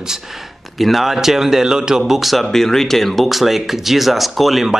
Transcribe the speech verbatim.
In our time, a lot of books have been written, books like Jesus Calling by